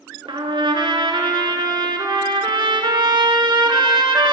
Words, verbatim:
(no speech)